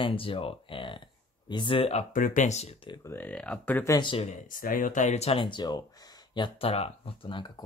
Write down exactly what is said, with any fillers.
チャレンジを、えー、with Apple Pencil ということで、Apple Pencil でスライドタイルチャレンジをやったら、もっとなんかこう、